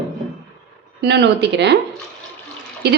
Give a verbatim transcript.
இன்னொன்று ஊற்றிக்கிறேன். இது